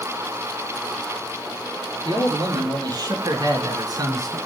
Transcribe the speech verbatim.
The old woman only shook her head at her son's